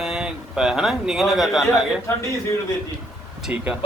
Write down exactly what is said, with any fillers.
ਪੈ ਹਨਾ ਨਿੱਘੇ ਨਿੱਘਾ ਕਰਨ ਲੱਗੇ ਠੰਡੀ ਸੀਲ ਦੇਤੀ ਠੀਕ ਆ